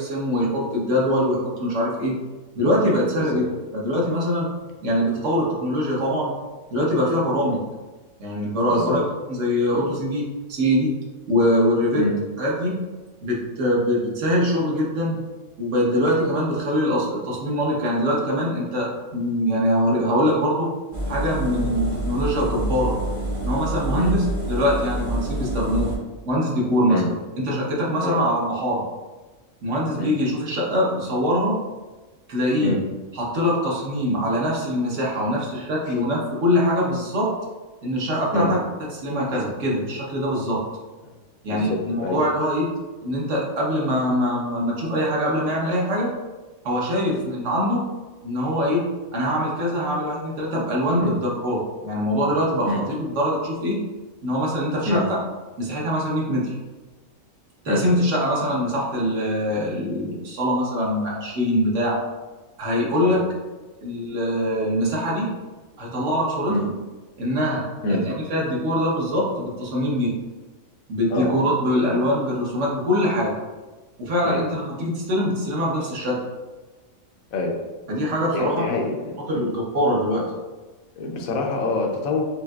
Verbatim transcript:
يقسم ويحط الجدول ويحط مش عارف ايه. دلوقتي بقت سهله جدا. فدلوقتي مثلا يعني بتطور التكنولوجيا طبعا دلوقتي بقى فيها برامج، يعني البرامج زي اوتو سي بي سي دي والريفيت، الحاجات دي بت بتسهل الشغل جدا. وبقت دلوقتي كمان بتخلي التصميم مانك. يعني دلوقتي كمان انت يعني هقول لك برضه حاجه من التكنولوجيا الجباره، ان هو مثلا مهندس دلوقتي، يعني مهندسين بيستخدموه، مهندس ديكور مثلا، انت شقتك مثلا على المحاره، المهندس بيجي يشوف الشقه يصورها تلاقيه حط لك تصميم على نفس المساحه ونفس الشكل ونفس كل حاجه بالظبط، ان الشقه بتاعتك تسلمها كذا كده بالشكل ده بالظبط. يعني الموضوع اللي هو ايه، ان انت قبل ما ما, ما تشوف اي حاجه، قبل ما يعمل اي حاجه، هو شايف ان عنده ان هو ايه، انا هعمل كذا، هعمل واحد اتنين تلاته بالوان بالدرجات. يعني الموضوع دلوقتي بقى خطير لدرجه تشوف ايه، ان هو مثلا انت في شقه مساحتها مثلا مية متر، تقسيمه الشقه مثلا مساحه الصاله مثلا عشرين بتاع، هيقول لك المساحه دي هيطلع لك صورتها انها هتعمل فيها الديكور ده بالظبط بالتصاميم دي، بالديكورات بالالوان بالرسومات بكل حاجه. وفعلا انت لما بتيجي تستلم بتستلمها بنفس الشكل. ايوه. فدي حاجه بصراحه خطر الجباره دلوقتي. بصراحه اه التطور